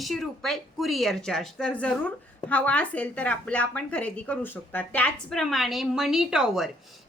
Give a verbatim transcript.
ऐंशी रुपये courier charge. तर जरूर हवा असेल तर आपलं आपण खरेदी करू शकता. त्याचप्रमाणे मनी टॉवर